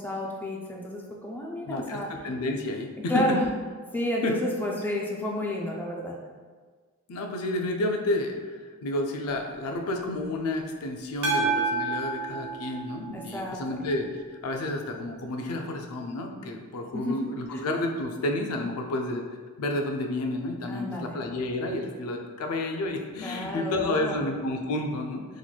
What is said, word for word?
outfits, entonces fue como, ah, mira, o sea, Marcaste tendencia ahí. claro, sí, entonces, pues sí, sí fue muy lindo, la verdad. No, pues sí, definitivamente, digo, sí, la la ropa es como una extensión de la personalidad de cada quien, ¿no? Y Exacto. justamente, a veces hasta como como dijera Forrest Gump, ¿no? Que por ju el juzgar de tus tenis, a lo mejor puedes, eh, ver de dónde vienen, ¿no? Y también, pues, la Ándale. playera y el estilo de tu cabello y y Claro, todo eso en todo. el conjunto, ¿no?